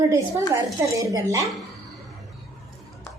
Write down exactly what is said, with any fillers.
ஒரு டீஸ்பூன் வறுத்த வேர்க்கடலை,